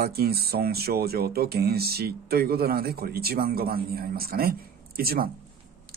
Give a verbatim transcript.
パーキンソン症状と原子ということなので、これいちばんごばんになりますかね。いちばん